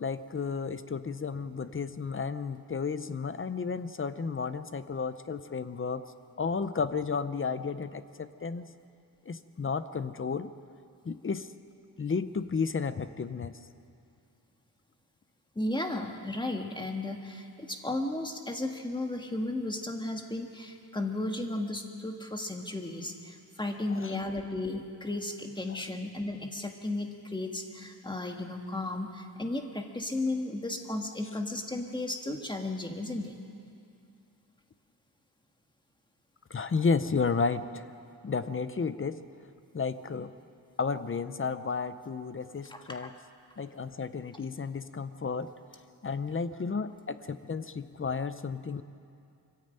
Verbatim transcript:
like uh, Stoicism, Buddhism, and Taoism, and even certain modern psychological frameworks, all coverage on the idea that acceptance is not control, is lead to peace and effectiveness. Yeah, right. And uh, it's almost as if, you know, the human wisdom has been converging on this truth for centuries. Fighting reality creates tension, and then accepting it creates, uh, you know, calm. And yet, practicing in this cons- consistently is still challenging, isn't it? Yes, you are right. Definitely, it is. Like uh, our brains are wired to resist threats, like uncertainties and discomfort, and like you know, acceptance requires something